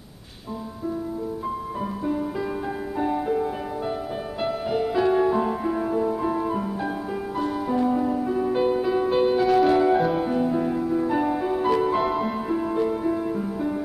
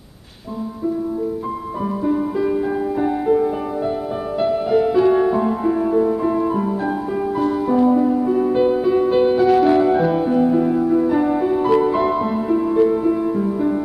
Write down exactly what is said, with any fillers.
(no speech)